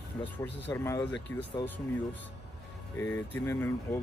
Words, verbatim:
las Fuerzas Armadas de aquí de Estados Unidos eh, tienen el